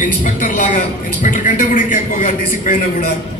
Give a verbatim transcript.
inspector లాగా, inspector కంటే కూడా ఇంకా ఎక్కువగా డీసీ పైన కూడా